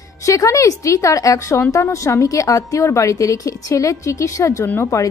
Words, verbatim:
সেখানে স্ত্রী তার এক সন্তান ও স্বামীকে আত্মীয়র বাড়িতে রেখে ছেলের চিকিৎসার জন্য